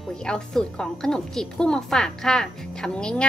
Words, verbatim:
ปุ๋ยเอาสูตรของขนมจีบกุ้งมาฝากค่ะทำง่